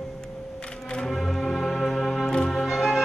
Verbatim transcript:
(no speech)